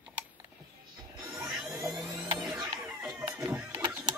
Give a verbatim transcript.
(no speech)